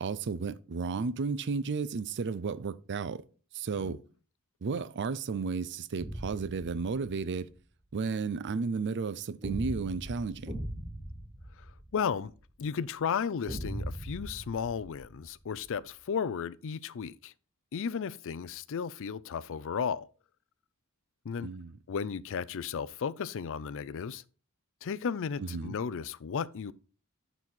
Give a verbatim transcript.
also went wrong during changes instead of what worked out. So, what are some ways to stay positive and motivated when I'm in the middle of something new and challenging? Well, you could try listing a few small wins or steps forward each week, even if things still feel tough overall. And then Mm, when you catch yourself focusing on the negatives, take a minute to mhm. notice what you